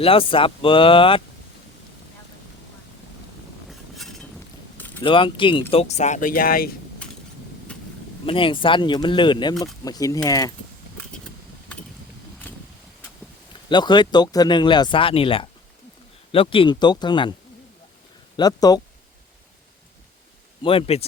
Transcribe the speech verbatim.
แล้วสับเบิดระวังกิ่งตกสะโดยยายมันแห้งสั้นอยู่มันลื่นเนี่ยมาหินแฮแล้วเคยตกเธอหนึ่งแล้วสะนี่แหละแล้วกิ่งตกทั้งนั้นแล้วตกมันเป็น